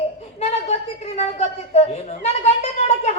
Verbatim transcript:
ನನಗ್ ಗೊತ್ತಿತ್ರಿ ನನಗ್ ಗೊತ್ತಿತ್ತು ನನ್ನ ಗಂಡ ನೋಡಕ್ಕೆ